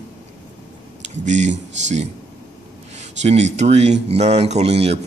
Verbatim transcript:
B, C. So you need three non-collinear